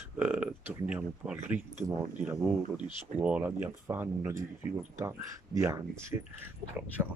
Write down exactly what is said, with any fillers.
eh, torniamo un po' al ritmo di lavoro, di scuola, di affanno, di difficoltà, di ansie, però siamo